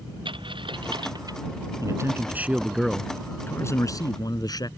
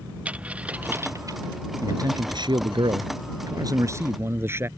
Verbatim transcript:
In attempting to shield the girl, Tarzan received one of the shots.